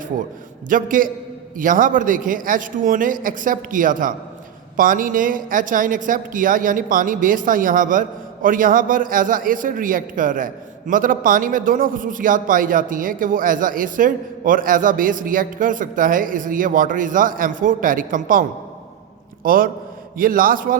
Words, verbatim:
Four, जबकि यहाँ पर देखें एच टू ओ ने एक्सेप्ट किया था, पानी ने एच आयन एक्सेप्ट किया, यानी पानी बेस था यहाँ पर और यहाँ पर एज आ एसिड रिएक्ट कर रहा है। मतलब पानी में दोनों खसूसियात पाई जाती हैं कि वो एज आ एसिड और एज आ बेस रिएक्ट कर सकता है, इसलिए water is uh amphoteric compound. और ये लास्ट वाला